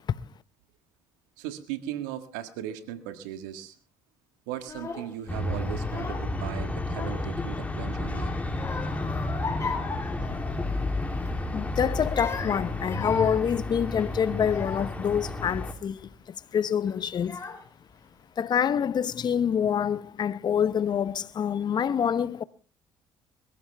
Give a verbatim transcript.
So, speaking of aspirational purchases, what's something you have always wanted to buy but haven't taken the plunge on yet? That's a tough one. I have always been tempted by one of those fancy espresso machines, the kind with the steam wand and all the knobs. Um, my morning co-